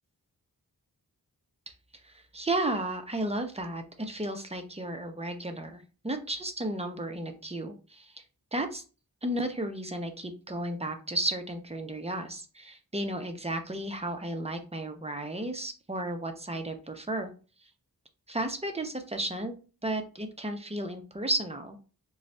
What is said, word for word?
Yeah, I love that. It feels like you're a regular, not just a number in a queue. That's another reason I keep going back to certain renderias. They know exactly how I like my rice or what side I prefer. Fast food is efficient, but it can feel impersonal.